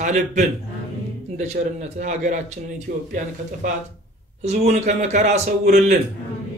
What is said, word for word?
አለብን እንደ ቸርነት ሀገራችንን ኢትዮጵያን ከጥፋት ህዝቡን ከመከራ ሰውርልን